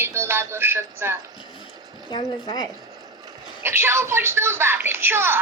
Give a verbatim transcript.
додати, що це? Я не знаю. Якщо ви хочете узнати, що